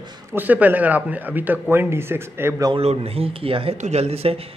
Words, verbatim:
उससे पहले अगर आपने अभी तक coin D six app download नहीं किया है तो जल्दी से